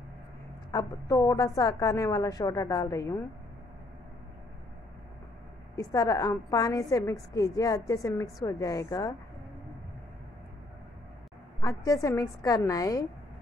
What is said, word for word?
अब थोड़ा सा खाने वाला सोडा डाल रही हूँ। इस तरह पानी से मिक्स कीजिए, अच्छे से मिक्स हो जाएगा। अच्छे से मिक्स करना है।